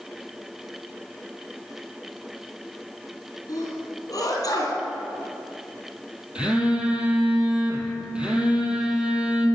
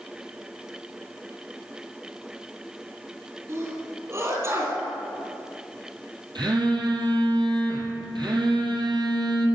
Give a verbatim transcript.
(no speech)